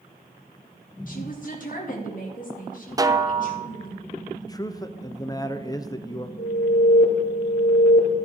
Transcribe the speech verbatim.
She was determined to make us think she can't be true to me. The truth of the matter is that you are...